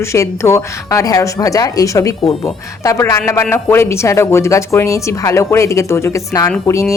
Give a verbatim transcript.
সেদ্ধ, ঢ্যাঁড়স ভাজা এইসবই করব। তারপর রান্না বান্না করে বিছানাটা গোছগাছ করে নিয়েছি ভালো করে। এদিকে তোজোকে স্নান করিয়ে নিয়ে